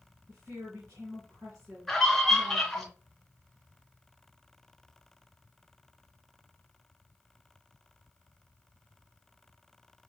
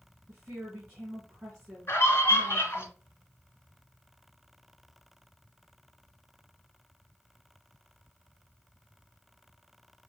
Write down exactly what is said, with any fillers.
The fear became oppressive, maddening.